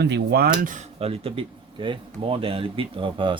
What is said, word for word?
They want a little bit, okay, more than a little bit of uh,